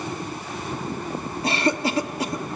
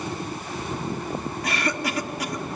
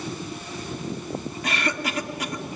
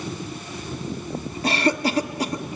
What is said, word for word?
(no speech)